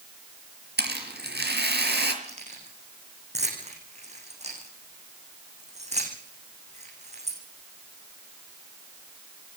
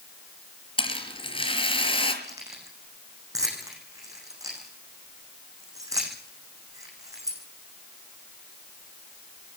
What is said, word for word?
(no speech)